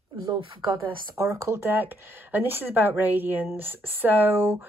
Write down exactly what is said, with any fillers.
Love Goddess Oracle deck, and this is about radiance. So